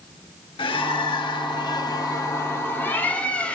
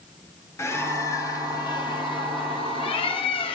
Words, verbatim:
(no speech)